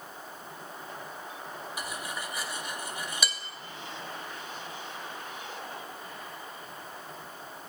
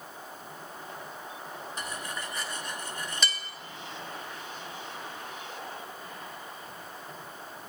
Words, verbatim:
(no speech)